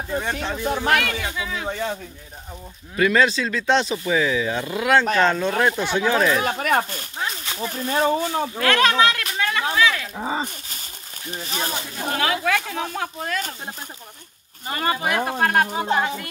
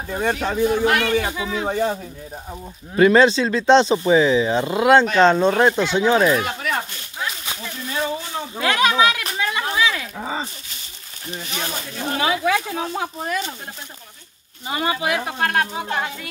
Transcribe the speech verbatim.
De haber sabido yo no había comido allá. Primer silbitazo, pues, arrancan los retos, señores. O primero uno. Espera, Harry, primero las mujeres. Ah. Yo decía, no, güey, que no vamos a poder. No vamos a poder tocar la boca así.